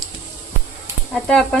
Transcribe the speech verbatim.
आता आपण